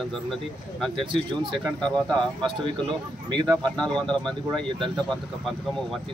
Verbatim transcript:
జరుగుతుంది. నాకు తెలిసి జూన్ సెకండ్ తర్వాత ఫస్ట్ వీక్లో మిగతా పద్నాలుగు వందల మంది కూడా ఈ దళిత పథక పథకము వర్తి